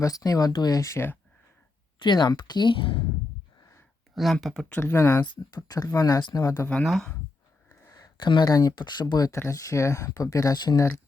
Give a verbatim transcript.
Obecnie ładuje się dwie lampki. Lampa podczerwona, podczerwona jest naładowana. Kamera nie potrzebuje teraz się pobierać energii